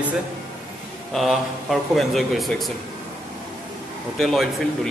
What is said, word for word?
আৰু খুব এনজয় কৰিছোঁ একচুৱেলি হোটেল অইলফিল্ড